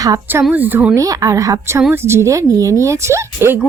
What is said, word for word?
Half চামচ ধনে আর half চামচ জিরে নিয়ে নিয়েছি। এগুলো